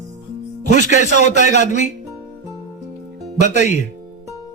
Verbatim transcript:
खुश कैसा होता है एक आदमी, बताइए।